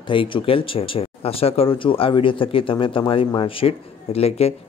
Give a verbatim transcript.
થઈ ચૂકેલ છે। આશા કરું છું આ વિડીયો થકી તમે તમારી માર્કશીટ એટલે કે